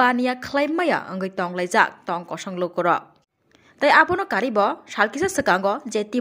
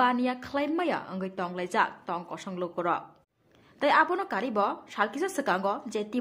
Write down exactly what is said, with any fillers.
pania claim maya angoi tong laijak tong kosong lokoro tai abono karibo salkisa sekango jeti